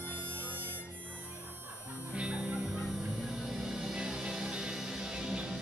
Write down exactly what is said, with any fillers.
(no speech)